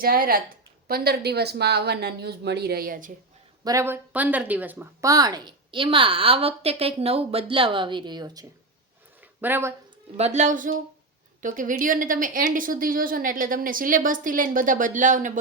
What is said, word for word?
જાહેરાત પંદર દિવસમાં આવવાના ન્યૂઝ મળી રહ્યા છે, બરાબર, પંદર દિવસમાં. પણ એમાં આ વખતે કંઈક નવું બદલાવ આવી રહ્યો છે, બરાબર. બદલાવ શું? તો કે વિડીયોને તમે એન્ડ સુધી જોશો ને એટલે તમને સિલેબસથી લઈને બધા બદલાવને